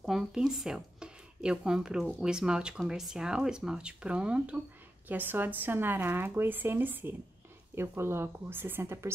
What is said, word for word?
com o pincel. Eu compro o esmalte comercial, o esmalte pronto, que é só adicionar água e C M C. Eu coloco sessenta por